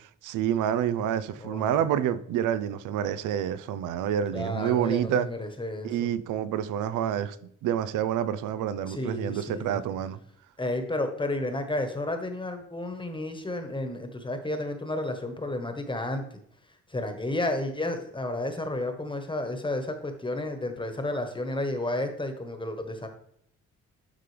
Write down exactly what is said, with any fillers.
Sí, mano, hijo, ah, eso fue mala porque Geraldine no se merece eso, mano. Geraldine es muy Claro, ella no se bonita merece eso. y como persona, joder, es demasiado buena persona para andar Sí, recibiendo ese trato, sí. mano. Ey, pero, pero y ven acá, ¿eso habrá tenido algún inicio en, en- tú sabes que ella también tuvo una relación problemática antes? ¿Será que ella, ella habrá desarrollado como esa, esa, esas cuestiones dentro de esa relación y ahora llegó a esta y como que los, desa-